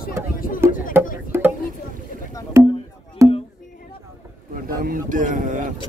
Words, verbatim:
Madame de